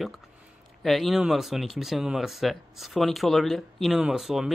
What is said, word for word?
yok. E, iğne numarası on iki, misina numarası sıfır on iki olabilir. İğne numarası on bir.